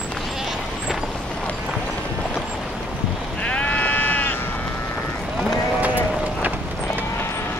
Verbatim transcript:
(no speech)